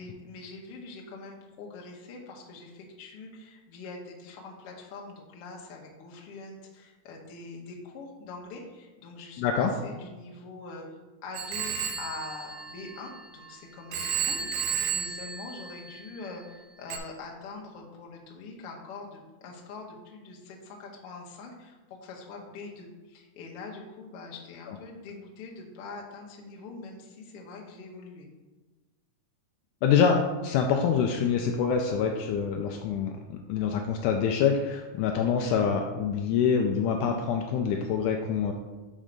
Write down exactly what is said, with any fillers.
Et mais j'ai vu que j'ai quand même progressé parce que j'effectue via des différentes plateformes. Donc là, c'est avec GoFluent, heu, des des cours d'anglais. Donc je suis D'accord. passée du niveau, heu, A deux à B un, donc c'est quand même cool. Mais seulement j'aurais dû, heu heu, atteindre pour le TOEIC un core de un score de plus de sept cent quatre-vingt-cinq pour que ça soit B deux. Et là, du coup, bah, j'étais un peu dégoûtée de pas atteindre ce niveau, même si c'est vrai que j'ai évolué. Bah, déjà, c'est important de souligner ses progrès. C'est vrai que lorsqu'on on est dans un constat d'échec, on a tendance à oublier ou du moins à pas prendre compte les progrès qu'on